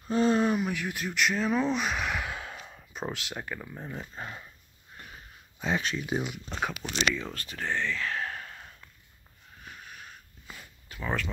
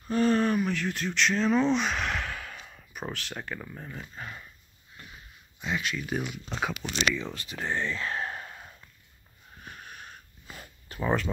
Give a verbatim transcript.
Uh, my YouTube channel, Pro Second a Minute. I actually did a couple videos today. Tomorrow's my